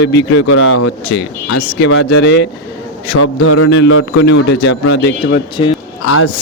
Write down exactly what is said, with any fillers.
বিক্রয় করা হচ্ছে। আজকে বাজারে সব ধরনের লটকনি উঠেছে, আপনারা দেখতে পাচ্ছেন। আজ